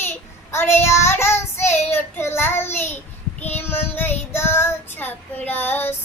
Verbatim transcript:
अरे यार से उठ लाली की मंगई दो छपड़ा।